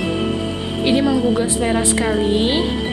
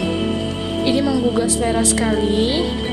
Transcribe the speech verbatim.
Ini menggugah selera sekali.